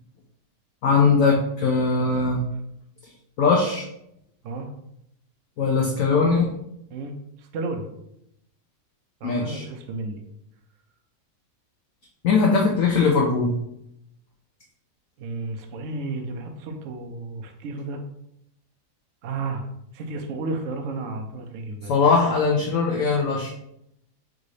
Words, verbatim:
عندك آه، بلاش اه. ولا سكالوني؟ مم. سكالوني. اه ماشي. الاسم مني. مين الهداف التاريخي لليفربول؟ مم. اسمه ايه اللي بيحط صورته في التيفو ده؟ اه نسيت اسمه، قولي اختيارات انا على طول هتلاقيه في بالي. صلاح، ألان شيرر، إيان راش.